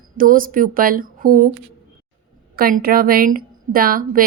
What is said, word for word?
those people who contravene the